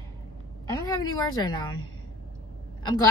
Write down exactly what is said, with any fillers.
I don't have any words right now. I'm glad